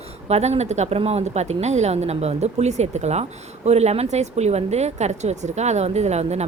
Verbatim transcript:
வதங்கினதுக்கு அப்புறமா வந்து பார்த்திங்கன்னா இதில் வந்து நம்ம வந்து புளி சேர்த்துக்கலாம். ஒரு லெமன் சைஸ் புளி வந்து கரைச்சி வச்சுருக்கேன். அதை வந்து இதில் வந்து நம்ம